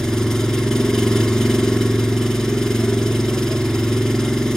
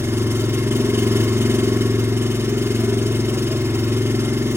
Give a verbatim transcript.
(no speech)